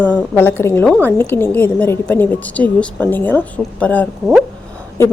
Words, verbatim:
வளர்க்குறீங்களோ அன்றைக்கி நீங்கள் இது மாதிரி ரெடி பண்ணி வச்சுட்டு யூஸ் பண்ணிங்கன்னா சூப்பராக இருக்கும்.